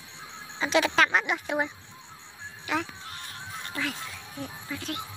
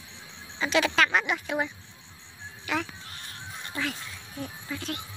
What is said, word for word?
còn chưa được tạm mất được rồi đấy. Rồi,